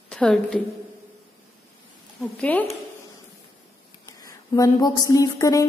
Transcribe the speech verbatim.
Thirty. Okay, one box leave करेंगे।